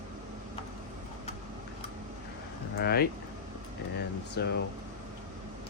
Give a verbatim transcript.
All right, and so